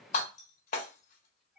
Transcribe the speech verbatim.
(no speech)